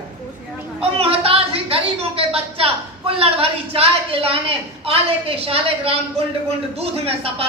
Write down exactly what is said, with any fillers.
और मोहताज ही गरीबों के बच्चा कुल्हड़ भरी चाय के लाने आले के शाले ग्राम गुंड गुंड दूध में सपा